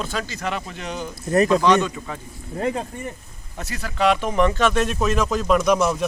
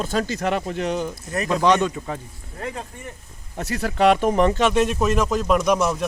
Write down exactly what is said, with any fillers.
Percent ਹੀ ਸਾਰਾ ਕੁਝ ਬਰਬਾਦ ਹੋ ਚੁੱਕਾ ਜੀ। ਅਸੀਂ ਸਰਕਾਰ ਤੋਂ ਮੰਗ ਕਰਦੇ ਹਾਂ ਜੀ ਕੋਈ ਨਾ ਕੋਈ ਬਣਦਾ ਮੁਆਵਜ਼ਾ